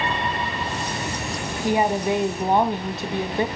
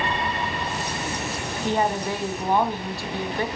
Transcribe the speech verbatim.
He had a very longing to be a good